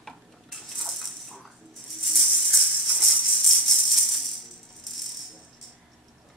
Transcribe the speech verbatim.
(no speech)